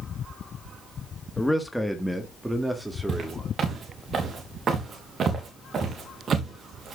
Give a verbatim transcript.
A risk, I admit, but a necessary one.